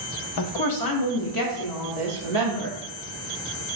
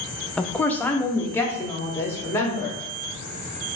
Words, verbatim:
Of course, I'm only guessing all this, remember.